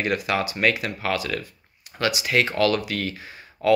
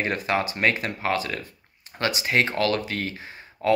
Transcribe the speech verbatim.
negative thoughts, make them positive. Let's take all of the all